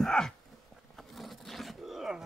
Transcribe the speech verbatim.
Ah.